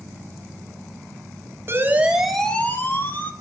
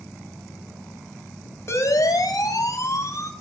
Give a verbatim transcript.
(no speech)